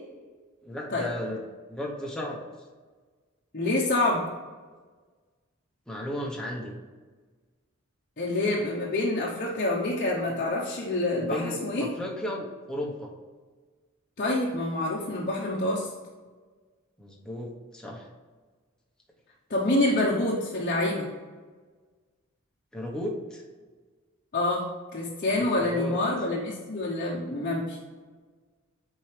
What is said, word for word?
لا برضه صعب. ليه صعب؟ معلومة مش عندي. اللي هي ما بين افريقيا وامريكا، ما تعرفش البحر بين اسمه ايه؟ أفريقيا وأوروبا. طيب ما هو معروف ان البحر المتوسط. مظبوط صح. طب مين البرغوث في اللعيبه؟ برغوت. اه كريستيانو ولا نيمار ولا ميسي ولا مبابي؟